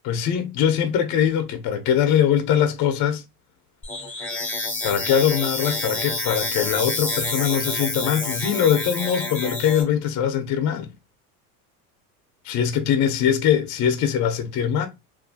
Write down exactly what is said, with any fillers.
Pues sí, yo siempre he creído que para qué darle vuelta a las cosas, para qué adornarlas, para qué, para que la otra persona no se sienta mal. Pues dilo, de todos modos, cuando le caiga el veinte se va a sentir mal. Si es que tiene, si es que, si es que se va a sentir mal.